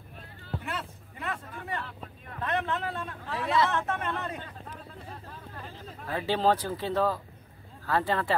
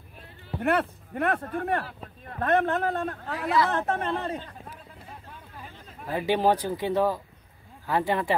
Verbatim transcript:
Dinas, dinas, jurumnya. Layam lana lana, ala hata me anari. Adi moch mungkin do, hante hante